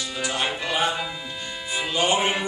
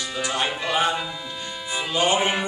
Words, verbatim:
The night land flowing